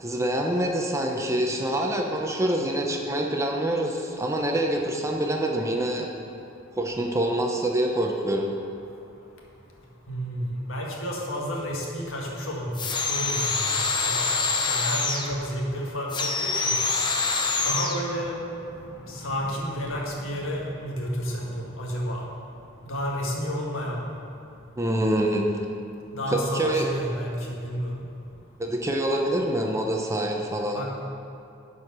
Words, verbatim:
Kız beğenmedi sanki. Şimdi hala konuşuyoruz, yine çıkmayı planlıyoruz. Ama nereye götürsem bilemedim. Yine hoşnut olmazsa diye korkuyorum. Hmm, belki biraz fazla resmi kaçmış olabilir. Her zevkleri farklı olabilir. Daha böyle sakin, relax bir yere mi götürsem acaba? Daha resmi olmayan. Hmm. Daha Kadıköy, belki bilmiyorum. Kadıköy olabilir mi? Moda sahil falan. Bak,